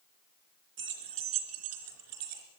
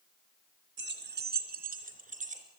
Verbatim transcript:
(no speech)